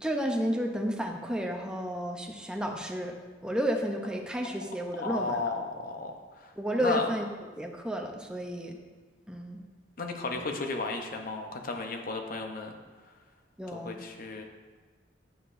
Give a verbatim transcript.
这段时间就是等反馈，然后选选导师，我六月份就可以开始写我的论文了。哦，不过六月份结课了，所以嗯。那你考虑会出去玩一圈吗？我看他们英国的朋友们都会有去。